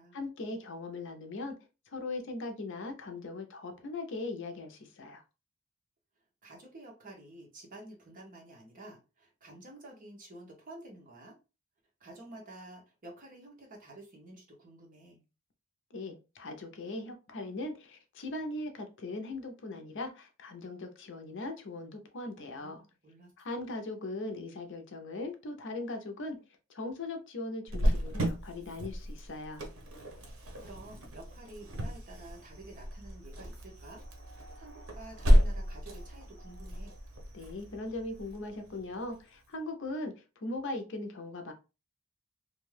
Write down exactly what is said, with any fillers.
함께 경험을 나누면 서로의 생각이나 감정을 더 편하게 이야기할 수 있어요. 가족의 역할이 집안일 분담만이 아니라 감정적인 지원도 포함되는 거야? 가족마다 역할의 형태가 다를 수 있는지도 궁금해. 네, 가족의 역할에는 집안일 같은 행동뿐 아니라 감정적 지원이나 조언도 포함돼요. 어, 한 몰랐어. 가족은 의사결정을, 또 다른 가족은 정서적 지원을 중심으로 역할이 나뉠 수 있어요. 그럼 역할이 문화에 따라 다르게 나타나는 예가 있을까? 한국과 다른 나라 가족의 차이도 궁금해. 네, 그런 점이 궁금하셨군요. 한국은 부모가 이끄는 경우가